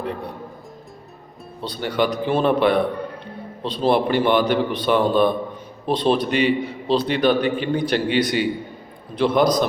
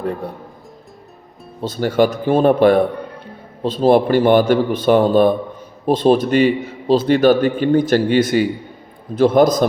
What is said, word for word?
ਬੇਬਾ। ਉਸਨੇ ਖਤ ਕਿਉਂ ਨਾ ਪਾਇਆ? ਉਸ ਨੂੰ ਆਪਣੀ ਮਾਂ 'ਤੇ ਵੀ ਗੁੱਸਾ ਆਉਂਦਾ। ਉਹ ਸੋਚਦੀ ਉਸ ਦੀ ਦਾਦੀ ਕਿੰਨੀ ਚੰਗੀ ਸੀ, ਜੋ ਹਰ ਸਮੇਂ